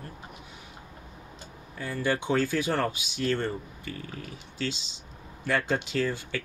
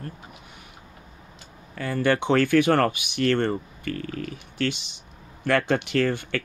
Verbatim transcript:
and the coefficient of c will be this negative x